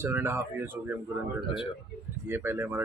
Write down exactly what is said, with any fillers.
Seven and half years हो गए हमको रन करते हैं। ये पहले हमारा